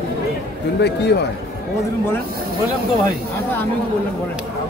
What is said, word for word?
ভাই কি হয়? বলেন বললাম তো ভাই। আচ্ছা আমি তো বললাম বলেন।